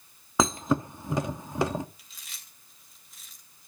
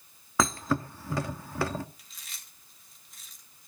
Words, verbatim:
(no speech)